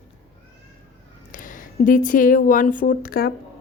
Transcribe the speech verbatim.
দিচ্ছি one fourth cup